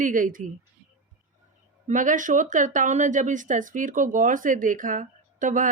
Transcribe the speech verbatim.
दी गई थी। मगर शोधकर्ताओं ने जब इस तस्वीर को गौर से देखा तो वह